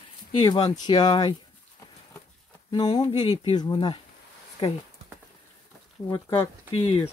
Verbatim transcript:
Иван-чай. Ну, бери, пижму, на. Скорее. Вот как пишет.